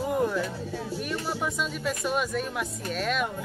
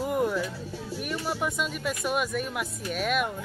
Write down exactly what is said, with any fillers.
E uma porção de pessoas aí, o Maciel,